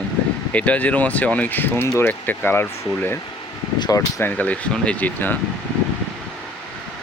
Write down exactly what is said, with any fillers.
এটা যেরকম আছে অনেক সুন্দর একটা কালারফুলের শর্টস প্যান্ট কালেকশন। এই যেটা